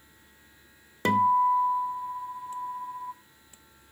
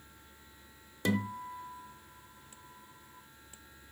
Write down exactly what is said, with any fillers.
(no speech)